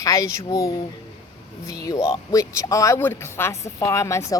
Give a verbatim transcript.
casual viewer, which I would classify myself